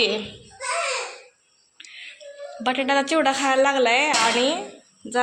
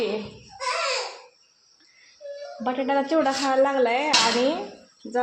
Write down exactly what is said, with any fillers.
बटाट्याचा चिवडा खायला लागलाय आणि